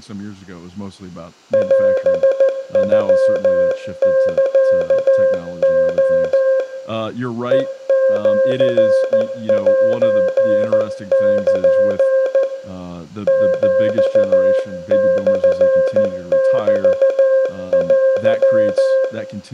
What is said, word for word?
some years ago, it was mostly about manufacturing. Uh, now it's certainly that shifted to, to technology and other things. Uh, you're right. Um, it is, you, you know, one of the, the interesting things is with uh, the, the, the biggest generation, baby boomers, as they continue to retire, um, that creates, that continues